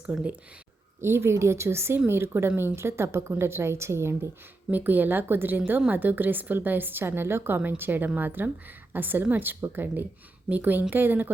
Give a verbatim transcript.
చేసుకోండి. ఈ వీడియో చూసి మీరు కూడా మీ ఇంట్లో తప్పకుండా ట్రై చేయండి. మీకు ఎలా కుదిరిందో మధు గ్రేస్ఫుల్ బైట్స్ ఛానల్లో కామెంట్ చేయడం మాత్రం అస్సలు మర్చిపోకండి. మీకు ఇంకా ఏదైనా